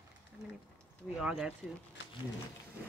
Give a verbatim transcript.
We all got two. Yeah.